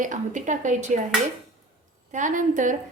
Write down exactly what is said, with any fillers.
आहुती टाकायची आहे. त्यानंतर